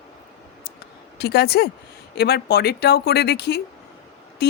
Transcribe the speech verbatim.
ঠিক আছে, এবার পরেরটাও করে দেখি।